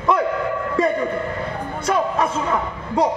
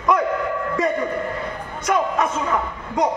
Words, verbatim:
Oi, Beto, só assuna, go.